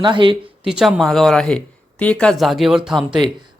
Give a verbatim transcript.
नाही तिच्या मागावर आहे. ती एका जागेवर थांबते